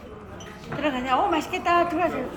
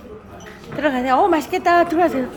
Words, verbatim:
들어가세요. 어, 맛있겠다. 들어가세요.